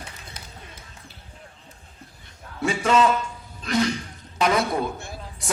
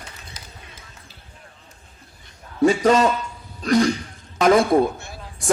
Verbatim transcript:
मित्रों वालों को